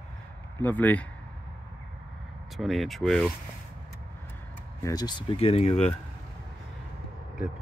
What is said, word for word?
Lovely twenty inch wheel. Yeah, just the beginning of a